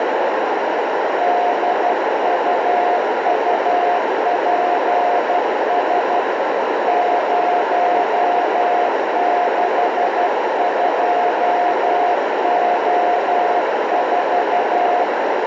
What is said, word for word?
(no speech)